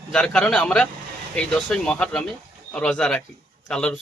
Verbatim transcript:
যার কারণে আমরা এই দশই মহরমে রোজা রাখি। আল্লাহ